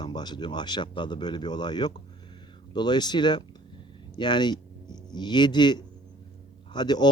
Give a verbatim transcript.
bahsediyorum. Ahşaplarda böyle bir olay yok. Dolayısıyla yani yedi, hadi